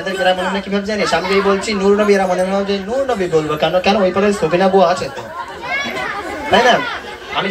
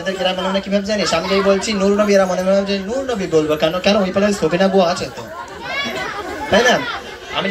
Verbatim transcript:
এরা মনে মনে কিভাবে জানিস আমি যেই বলছি নূর নবী এরা মনে মনে যে নূর নবী বলবো কেন কেন ওই পারে সবিনা বুয়া আছে তো তাই না